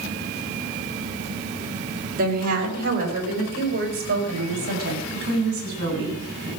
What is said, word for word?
There had, however, been a few words spoken on the subject between Missus Roby